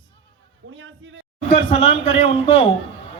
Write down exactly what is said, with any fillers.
उन्यासी कर सलाम करें उनको